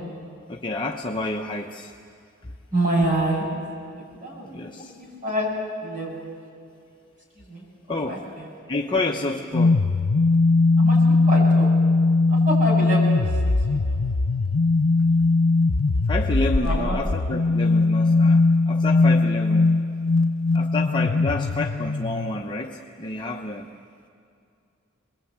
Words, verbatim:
Okay, ask about your height. My height. Yes. Five eleven. Excuse me. Oh, Five eleven. and you call yourself tall. I'm actually quite tall. After five eleven, Five eleven is not after five eleven is not uh, after five eleven. After five, that's five point one one, right? Then you have uh,